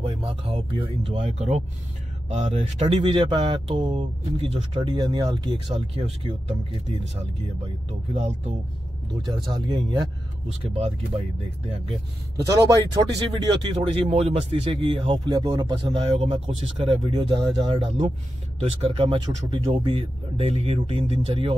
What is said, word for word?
भाई माँ खाओ पियो इंजॉय करो और स्टडी भी जे पाया तो इनकी जो स्टडी है निहाल की एक साल की है, उसकी उत्तम की तीन साल की है भाई। तो फिलहाल तो दो चार साल की ही है, उसके बाद की भाई देखते हैं आगे। तो चलो भाई छोटी सी वीडियो थी, थोड़ी सी मौज मस्ती से की, होपफुली आप लोगों ने पसंद आया होगा। मैं कोशिश कर रहा वीडियो ज़्यादा ज़्यादा डालूँ, तो इस करके मैं छोटी छोटी जो भी डेली की रूटीन दिनचर्या